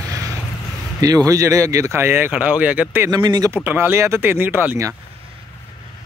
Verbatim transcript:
ਇਹ ਉਹੀ ਜਿਹੜੇ ਅੱਗੇ ਦਿਖਾਏ ਆ, ਖੜਾ ਹੋ ਗਿਆ ਕਿ ਤਿੰਨ ਮਹੀਨੇ ਕੇ ਪੁੱਟਣ ਵਾਲੇ ਆ ਤੇ ਤਿੰਨ ਹੀ ਟਰਾਲੀਆਂ।